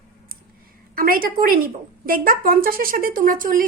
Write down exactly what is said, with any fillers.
আমরা এটা করে নিব। দেখবা পঞ্চাশের সাথে তোমরা চল্লিশ